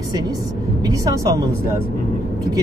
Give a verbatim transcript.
bir lisans almanız lazım. Hı hı. Türkiye